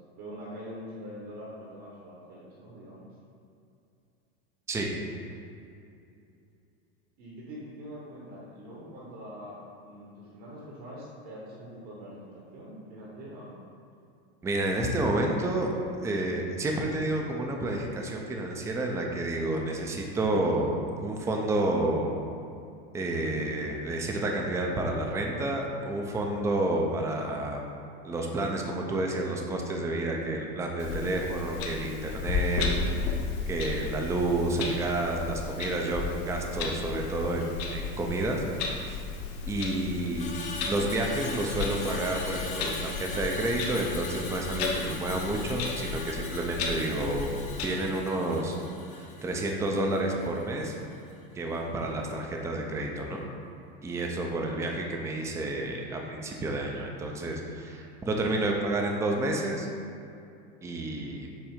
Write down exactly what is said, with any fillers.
Veo una caída mucho en el dólar por temas aranceles, ¿no? Digamos. Sí. ¿Y qué te, qué te iba a comentar? Y luego, en cuanto a mm, tus finanzas personales, eh, ¿haces algún tipo de planificación financiera o no? Mira, en este momento eh, siempre he tenido como una planificación financiera en la que digo, necesito un fondo eh, de cierta cantidad para la renta, un fondo para los planes, como tú decías, los costes de vida, que el plan de teléfono, que el internet, que la luz, el gas, las comidas. Yo gasto sobre todo en, en comidas. Y los viajes los suelo pagar, por ejemplo, con tarjeta de crédito, entonces no es algo que me mueva mucho, sino que simplemente digo, tienen unos trescientos dólares por mes que van para las tarjetas de crédito, ¿no? Y eso por el viaje que me hice a principio de año. Entonces, lo termino de pagar en dos meses y